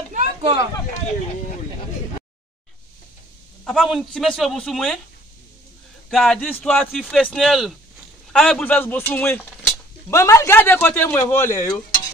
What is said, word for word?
Apa mon petit monsieur bon sou moi. Garde histoire ti Fresnel. Avec bouleverse bon sou moi. Bon mal garder côté moi voler yo.